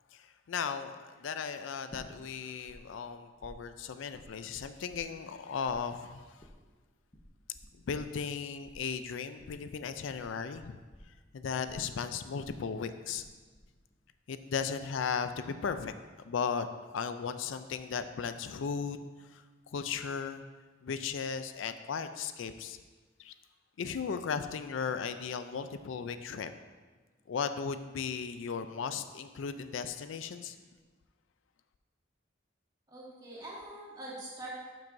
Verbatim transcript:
Now that I uh, that we um, covered so many places, I'm thinking of building a dream Philippine itinerary that spans multiple weeks. It doesn't have to be perfect, but I want something that blends food, culture, beaches, and quiet escapes. If you were crafting your ideal multiple week trip, what would be your most included destinations?